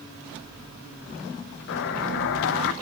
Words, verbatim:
(no speech)